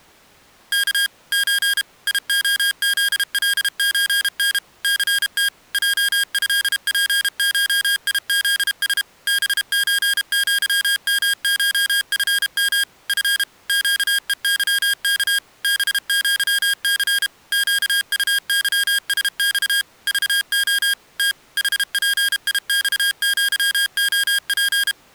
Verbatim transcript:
(no speech)